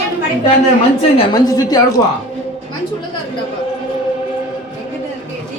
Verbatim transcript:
மஞ்சங்க மஞ்சு சுத்தி அடுக்குவான். மஞ்சு உள்ளதா இருக்குடாப்பா. எங்க இருக்கு?